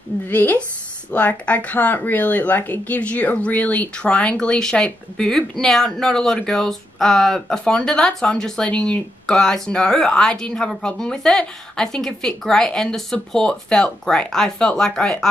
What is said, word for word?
this, like, I can't really, like, it gives you a really triangle-y shaped boob. Now, not a lot of girls uh, are fond of that, so I'm just letting you guys know. I didn't have a problem with it. I think it fit great, and the support felt great. I felt like I,